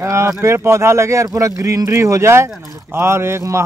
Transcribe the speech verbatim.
पेड़ पौधा लगे और पूरा ग्रीनरी हो जाए और एक